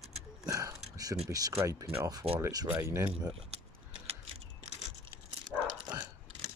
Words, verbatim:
I shouldn't be scraping it off while it's raining, but